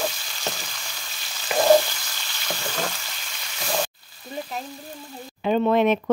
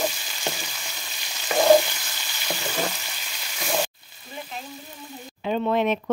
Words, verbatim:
আৰু মই এনেকৈ